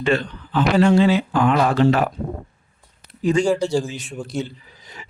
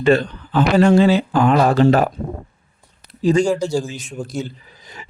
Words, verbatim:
അവനങ്ങനെ ആളാകണ്ട. ഇത് കേട്ട ജഗദീഷ് വക്കീൽ